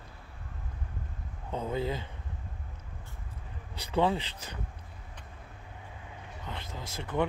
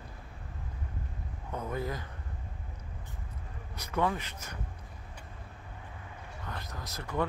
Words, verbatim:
Ovo je sklonište. A šta se gore?